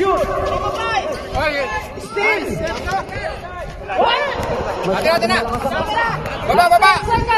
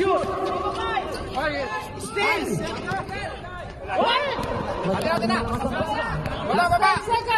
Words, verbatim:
Still. Hati-hati nak. Baba, baba.